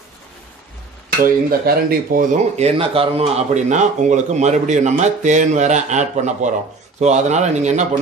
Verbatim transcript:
So இந்த கரண்டி போதும். என்ன காரணம் அப்படின்னா உங்களுக்கு மறுபடியும் நம்ம தேன் வேற ஆட் பண்ண போகிறோம். ஸோ அதனால் நீங்கள் என்ன பண்ணணும்,